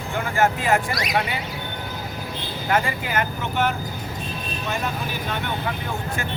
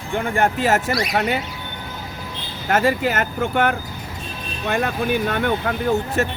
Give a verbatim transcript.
জনজাতি আছেন ওখানে, তাদেরকে এক প্রকার কয়লা খনির নামে ওখান থেকে উচ্ছেদ